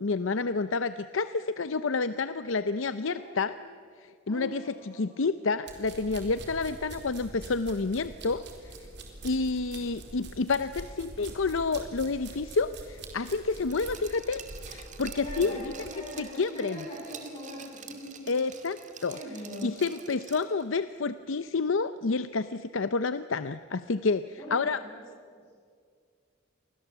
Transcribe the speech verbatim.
mi hermana me contaba que casi se cayó por la ventana porque la tenía abierta, en una pieza chiquitita, la tenía abierta la ventana cuando empezó el movimiento. Y, y, y para hacer sísmicos lo, los edificios hacen que se muevan, fíjate, porque así evitan que se quiebren. Exacto. Y se empezó a mover fuertísimo y él casi se cae por la ventana. Así que ahora...